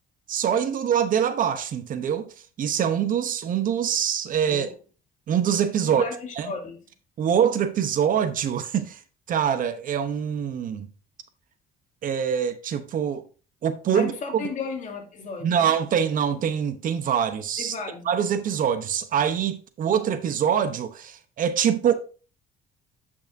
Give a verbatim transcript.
só indo ladeira abaixo, entendeu? Isso é um dos, um dos, é, um dos episódios, Mais né? histórias. O outro episódio, cara, é um, é, tipo, o Mas só tem público. dois, não, episódios. Não, tem, não, tem, tem Tem vários. Tem vários. vários episódios. Aí, o outro episódio é tipo